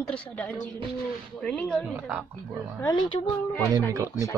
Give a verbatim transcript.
Terus ada anjing. Berani nggak lu? Takut gua. Berani coba lu.